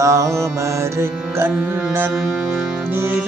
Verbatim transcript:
தாமரை கண்ணன் நீல